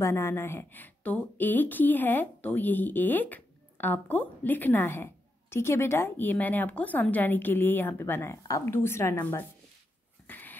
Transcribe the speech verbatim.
बनाना है। तो एक ही है तो यही एक आपको लिखना है। ठीक है बेटा, ये मैंने आपको समझाने के लिए यहाँ पे बनाया। अब दूसरा नंबर,